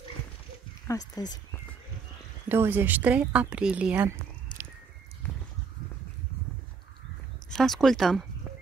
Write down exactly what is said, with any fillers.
Astăzi, douăzeci și trei aprilie. Să ascultăm.